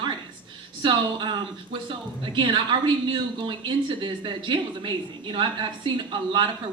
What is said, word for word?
artist. So, um, with, so again, I already knew going into this that Jan was amazing. You know, I've, I've seen a lot of her